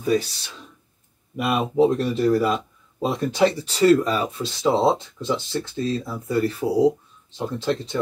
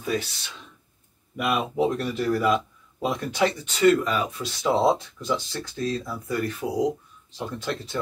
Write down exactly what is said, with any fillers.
this. Now what we're going to do with that, well, I can take the two out for a start because that's sixteen and thirty-four, so I can take a two